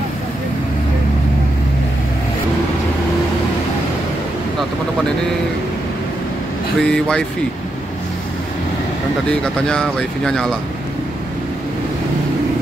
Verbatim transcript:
Nah teman-teman, ini free wifi kan, tadi katanya wifi nya nyala.